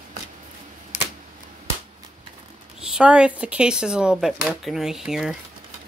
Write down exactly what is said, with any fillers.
Sorry if the case is a little bit broken right here.